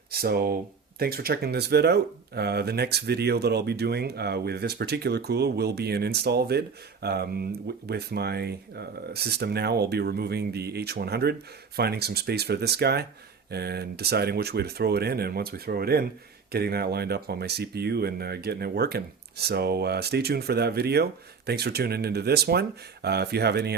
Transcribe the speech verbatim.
So thanks for checking this vid out. Uh, the next video that I'll be doing uh, with this particular cooler will be an install vid. Um, w with my uh, system now, I'll be removing the H one hundred, finding some space for this guy, and deciding which way to throw it in. And once we throw it in, getting that lined up on my C P U and uh, getting it working. So uh, stay tuned for that video. Thanks for tuning into this one. Uh, if you have any